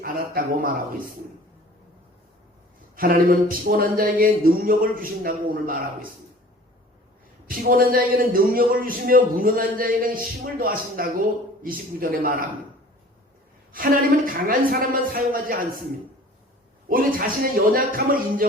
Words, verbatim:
않았다고 말하고 있습니다. 하나님은 피곤한 자에게 능력을 주신다고 오늘 말하고 있습니다. 피곤한 자에게는 능력을 주시며 무능한 자에게는 힘을 더하신다고 이십구 절에 말합니다. 하나님은 강한 사람만 사용하지 않습니다. 오히려 자신의 연약함을 인정